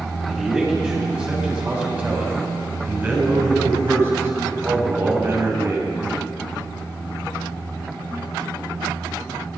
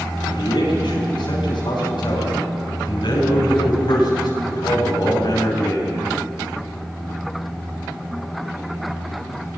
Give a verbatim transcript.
The ancient accepted hospitality, and then ordered the persons to talk of all manner of